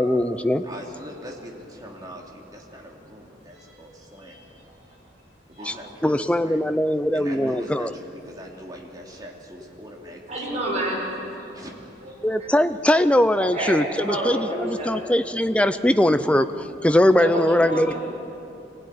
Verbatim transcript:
rules, no? All right, so let, let's get the terminology. That's not a rumor. That's called slander. It's not We're slander my name, whatever you want to call it. Because I know why you got Shaq, so it's automatic. How you know, man? Yeah, Tay, Tay know it ain't true. But Tay, I just told Tay she ain't got to speak on it for because everybody on the road I know.